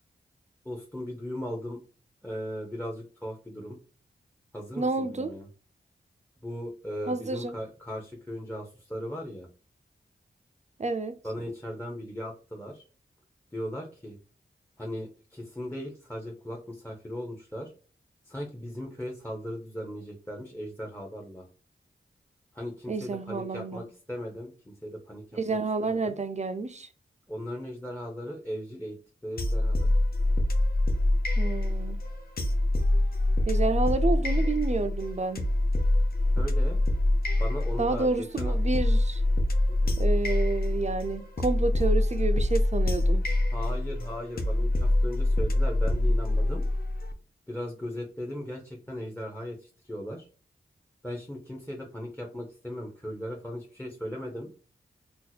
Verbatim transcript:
Dostum bir duyum aldım. Ee, birazcık tuhaf bir durum. Hazır Ne mısın oldu? duymaya? Bu e, bizim Hazırım. ka- karşı köyün casusları var ya. Evet. Bana içeriden bilgi attılar. Diyorlar ki hani kesin değil, sadece kulak misafiri olmuşlar. Sanki bizim köye saldırı düzenleyeceklermiş ejderhalarla. Hani kimseye de panik Ejderhalarla. yapmak istemedim. Kimseye de panik yapmak Ejderhalar istemedim. nereden gelmiş? Onların ejderhaları evcil eğittikleri ejderhalar. Hmm. Ejderhaları olduğunu bilmiyordum ben. Öyle. Bana onu Daha da doğrusu geçen... bu bir e, yani komplo teorisi gibi bir şey sanıyordum. Hayır hayır, bana üç hafta önce söylediler, ben de inanmadım. Biraz gözetledim, gerçekten ejderha yetiştiriyorlar. Ben şimdi kimseye de panik yapmak istemiyorum. Köylülere falan hiçbir şey söylemedim.